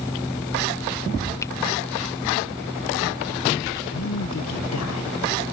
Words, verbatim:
Hindi kita